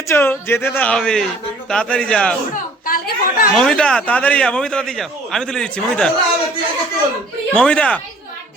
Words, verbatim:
যেতে তো হবে, তাড়াতাড়ি যাও মমিতা, তাড়াতাড়ি যাও মমিতা, তাড়াতাড়ি যাও, আমি তুলে দিচ্ছি মমিতা। মমিতা